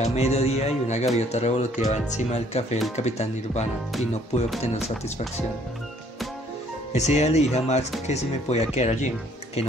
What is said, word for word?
A mediodía y una gaviota revoloteaba encima del café del capitán Nirvana y no pude obtener satisfacción. Ese día le dije a Max que si me podía quedar allí, que no